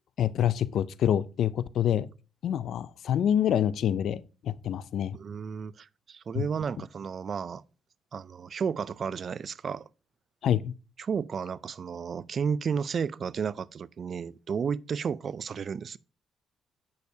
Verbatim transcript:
え、プラスチックを作ろうっていうことで、今はさんにんぐらいのチームでやってますね。うーん。それはなんかその、まあ、あの、評価とかあるじゃないですか。はい。評価はなんかその、研究の成果が出なかった時に、どういった評価をされるんです？